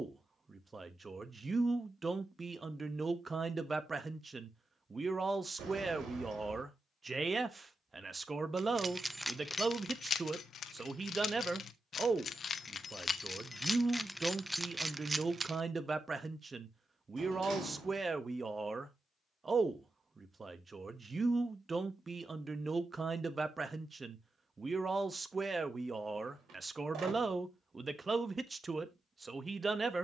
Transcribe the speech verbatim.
replied George, "you don't be under no kind of apprehension. We're all square, we are. J F, and a score below, with a clove hitched to it, so he done ever." "Oh," replied George, "you don't be under no kind of apprehension. We're all square, we are." "Oh," replied George, "you don't be under no kind of apprehension. We're all square, we are. A score below, with a clove hitched to it, so he done ever."